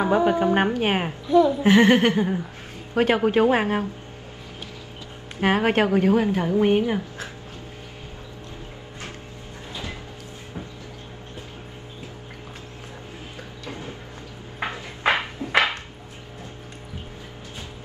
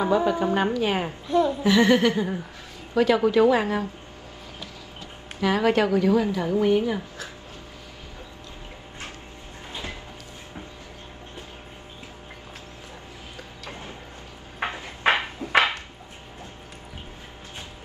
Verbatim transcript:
Bóp vào cơm nấm nha. Có cho cô chú ăn không? Hả? Có cho cô chú ăn thử miếng không?